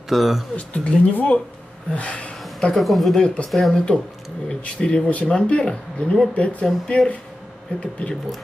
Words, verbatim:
Что для него, так как он выдает постоянный ток четыре и восемь ампера, для него пять ампер это перебор.